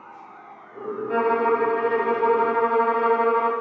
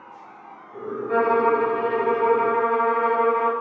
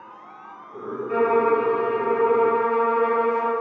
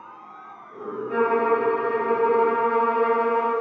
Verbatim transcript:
(no speech)